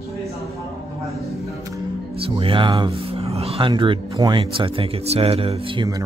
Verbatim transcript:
So we have a hundred points, I think it said, of human